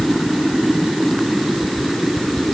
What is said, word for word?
(no speech)